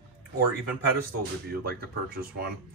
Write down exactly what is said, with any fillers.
or even pedestals if you would like to purchase one.